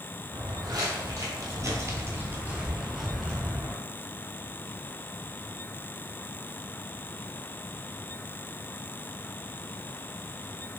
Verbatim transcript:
(no speech)